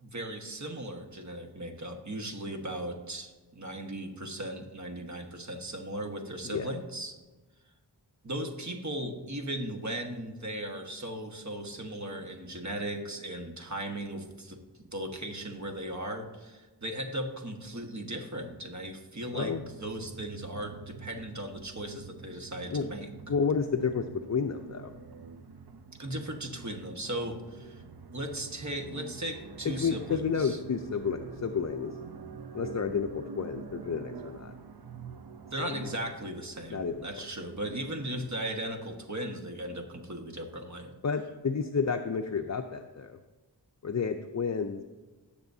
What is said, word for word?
very similar genetic makeup, usually about ninety percent, ninety-nine percent similar with their siblings. Yeah. Those people, even when they are so, so similar in genetics and timing of the, the location where they are, they end up completely different. And I feel like oh. those things are dependent on the choices that they decide well, to make. Well, what is the difference between them, though? The difference between them. So let's take let's take two we, siblings. Because we know two siblings, siblings, unless they're identical twins, their genetics are not. They're not exactly the same. That's true. But even if they're identical twins, they end up completely differently. But did you see the documentary about that, though? Where they had twins